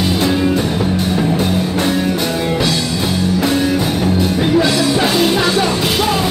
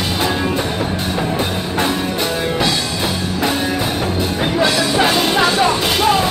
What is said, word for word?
(no speech)